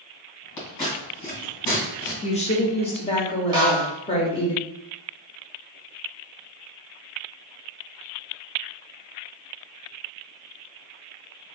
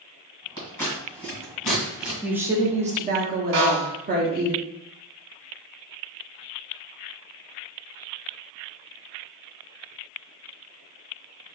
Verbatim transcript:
You shouldn't use tobacco at all. Try to eat it.